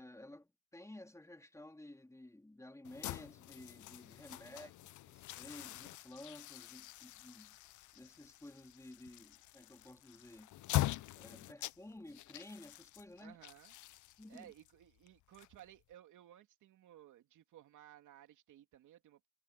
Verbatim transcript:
ela tem essa gestão de de de alimentos, de de de remédios, de de plantas, de de de dessas coisas de de como é que eu posso dizer? Eh, perfume, creme, essas coisas, né. Aham. É, Tudo e co e e como eu te falei, eu eu antes tenho uma de formar na área de T I também, eu tenho uma